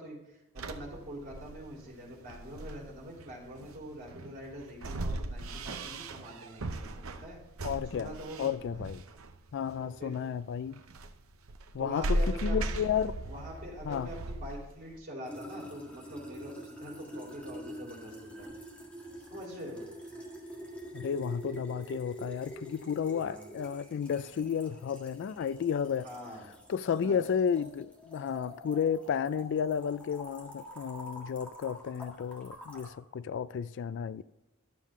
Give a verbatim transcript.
मतलब मैं तो कोलकाता में हूँ इसीलिए, मैं बैंगलोर में रहता था भाई, बैंगलोर में तो रैपिडो राइडर्स एटी थाउजेंड की कमाने नहीं होता है। और क्या और क्या भाई, हाँ हाँ सुना है भाई वहाँ तो किसी को यार वहाँ पे अगर मैं अपनी बाइक फ्लीट चलाता ना तो मतलब मेरा इधर तो प्रॉफिट और भी ज़बरदस्त होता है, समझ रहे हो। अरे वहाँ तो दबा के होता है यार, क्योंकि पूरा वो इंडस्ट्रियल हब है ना, आईटी हब है, तो सभी ऐसे हाँ पूरे पैन इंडिया लेवल के वहाँ जॉब करते हैं, तो ये सब कुछ ऑफिस जाना है